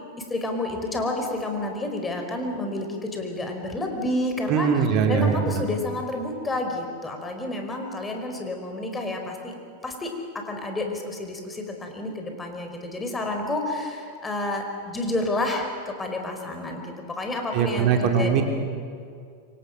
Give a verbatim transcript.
istri kamu itu, calon istri kamu nantinya tidak akan memiliki kecurigaan berlebih karena Hmm, ya ya memang ya kamu ya. sudah sangat terbuka gitu. Apalagi memang kalian kan sudah mau menikah ya, pasti pasti akan ada diskusi-diskusi tentang ini ke depannya gitu. Jadi saranku, eee, jujurlah kepada pasangan gitu. Pokoknya apapun Iya, yang karena ekonomi terjadi